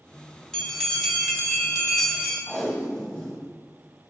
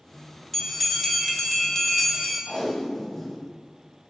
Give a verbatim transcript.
(no speech)